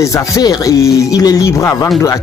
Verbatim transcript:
les affaires et il est libre à vendre à